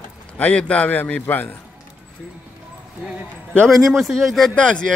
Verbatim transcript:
Ahí está, vea mi pana. Sí. Ya venimos, señor de taxi.